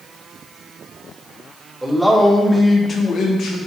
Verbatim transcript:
Allow me to introduce